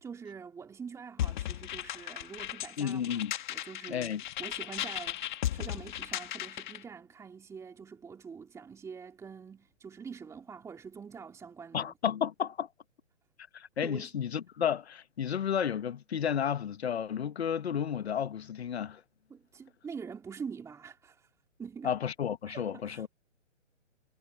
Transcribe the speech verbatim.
就是我的兴趣爱好，其实就是如果是在家的话，我就是我喜欢在社交媒体上，特别是 B 站看一些就是博主讲一些跟就是历史文化或者是宗教相关的。哎，你你知不知道你知不知道有个 B 站的 U P 主叫卢哥杜鲁姆的奥古斯汀啊？那个人不是你吧？那个、啊，不是我，不是我，不是我。